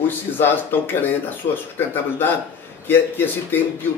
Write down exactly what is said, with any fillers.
os C I S As estão querendo a sua sustentabilidade, que é que esse termo de